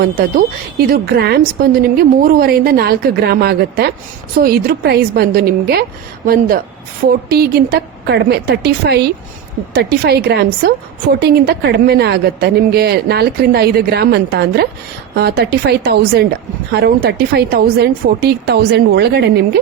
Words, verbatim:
ಅಂತದ್ದು. ಇದು ಗ್ರಾಮ್ಸ್ ಬಂದು ನಿಮಗೆ ಮೂರುವರೆಯಿಂದ ನಾಲ್ಕು ಗ್ರಾಮ್ ಆಗುತ್ತೆ. ಸೊ ಇದ್ರ ಪ್ರೈಸ್ ಬಂದು ನಿಮಗೆ ಒಂದು ಫೋರ್ಟಿಗಿಂತ ಕಡಿಮೆ, thirty five thirty five grams ಫೋರ್ಟಿಗಿಂತ ಕಡಿಮೆನೇ ಆಗುತ್ತೆ. ನಿಮಗೆ ನಾಲ್ಕರಿಂದ ಐದು ಗ್ರಾಮ್ ಅಂತ ಅಂದ್ರೆ thirty five thousand around thirty five thousand forty thousand ಒಳಗಡೆ ನಿಮಗೆ